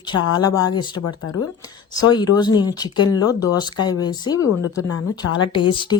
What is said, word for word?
చాలా బాగా ఇష్టపడతారు. సో ఈరోజు నేను చికెన్లో దోసకాయ వేసి వండుతున్నాను. చాలా టేస్టీ